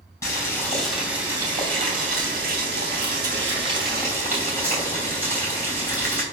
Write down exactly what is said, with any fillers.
(no speech)